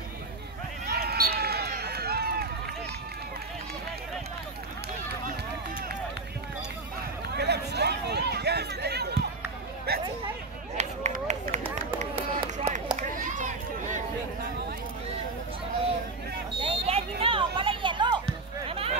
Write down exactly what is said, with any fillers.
ใจเย็นๆพี่น้องมาละเอียดลูกมา